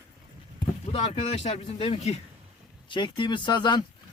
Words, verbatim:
Bu da arkadaşlar bizim deminki çektiğimiz sazan.